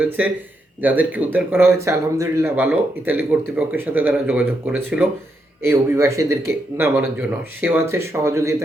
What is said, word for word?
হয়েছে, যাদেরকে উদ্ধার করা হয়েছে আলহামদুলিল্লাহ ভালো। ইতালি কর্তৃপক্ষের সাথে তারা যোগাযোগ করেছিল এই অভিবাসীদেরকে নামানোর জন্য। সেও আছে সহযোগিতা